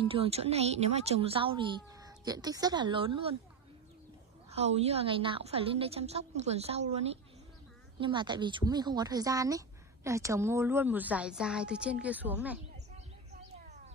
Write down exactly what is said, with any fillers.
Bình thường chỗ này nếu mà trồng rau thì diện tích rất là lớn luôn. Hầu như là ngày nào cũng phải lên đây chăm sóc vườn rau luôn ý. Nhưng mà tại vì chúng mình không có thời gian ý, là trồng ngô luôn một dải dài từ trên kia xuống này.